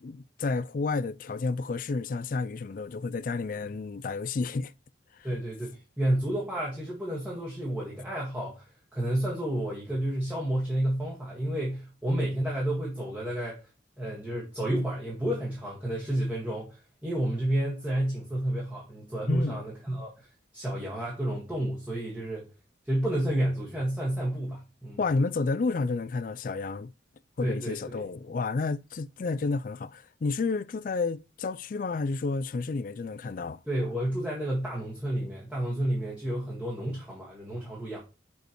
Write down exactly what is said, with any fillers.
在户外的条件不合适，像下雨什么的，我就会在家里面打游戏。对对对，远足的话，其实不能算作是我的一个爱好，可能算作我一个就是消磨时间的一个方法。因为我每天大概都会走个大概，嗯，就是走一会儿，也不会很长，可能十几分钟。因为我们这边自然景色特别好，你走在路上嗯，能看到小羊啊，各种动物，所以就是其实不能算远足，算算散步吧。嗯，哇，你们走在路上就能看到小羊或者对一些对对。小动物，哇，那这那真的很好。你是住在郊区吗？还是说城市里面就能看到？对，我住在那个大农村里面，大农村里面就有很多农场嘛，就农场主养。